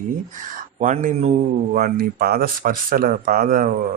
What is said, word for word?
వాడిని నువ్వు వాడిని పాద స్పర్శల పాద